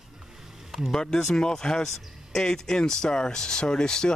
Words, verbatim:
But this moth has eight instars, so they still